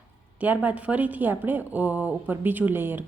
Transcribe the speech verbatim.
ત્યારબાદ ફરીથી આપણે ઉપર બીજું લેયર